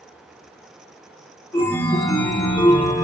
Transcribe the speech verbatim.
(no speech)